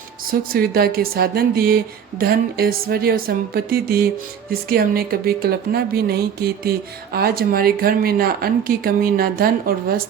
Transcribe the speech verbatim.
सुख सुविधा के साधन दिए, धन ऐश्वर्य और संपत्ति दी जिसकी हमने कभी कल्पना भी नहीं की थी। आज हमारे घर में ना अन्न की कमी, ना धन और वस्त्र